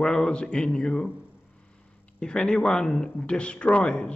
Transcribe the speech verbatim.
dwells in you. If anyone destroys